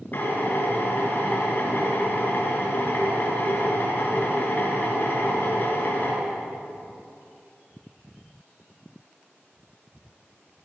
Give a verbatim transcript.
(no speech)